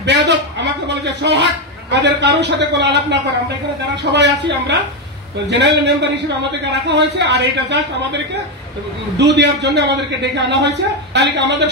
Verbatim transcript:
বেয়াদব আমাকে বলে যে সৌহাগ তাদের কারোর সাথে কোনো আলাপ না করে, আমরা এখানে যারা সবাই আছি আমরা জেনারেল মেম্বার হিসেবে আমাদেরকে রাখা হয়েছে, আর এটা জাস্ট আমাদেরকে দু দেওয়ার জন্য আমাদেরকে ডেকে আনা হয়েছে। তাহলে আমাদের